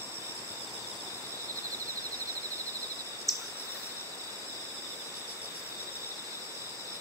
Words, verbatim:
(no speech)